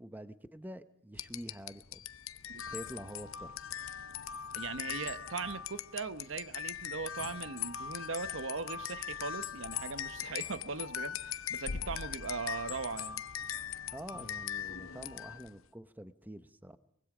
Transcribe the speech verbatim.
وبعد كده يشويها عادي خالص، فيطلع هو الطرب. يعني هي طعم الكفته وزايد عليه اللي هو طعم الدهون دوت، هو اه غير صحي خالص، يعني حاجه مش صحيه خالص بجد، بس اكيد طعمه بيبقى روعه يعني. اه يعني طعمه احلى من الكفته بكتير الصراحه.